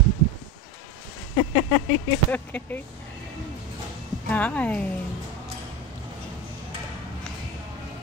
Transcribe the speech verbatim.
You okay? Hi.